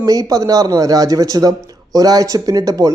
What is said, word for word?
May പതിനാറിനാണ് രാജിവെച്ചത്. ഒരാഴ്ച പിന്നിട്ടപ്പോൾ